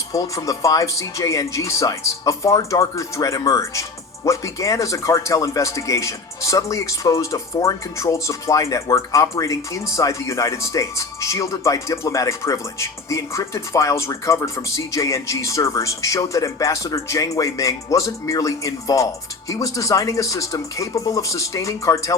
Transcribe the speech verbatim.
pulled from the five C J N G sites, a far darker threat emerged. What began as a cartel investigation suddenly exposed a foreign-controlled supply network operating inside the United States, shielded by diplomatic privilege. The encrypted files recovered from C J N G servers showed that Ambassador Jiang Weiming wasn't merely involved. He was designing a system capable of sustaining cartel